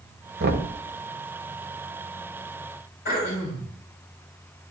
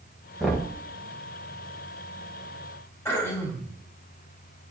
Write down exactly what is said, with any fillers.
(no speech)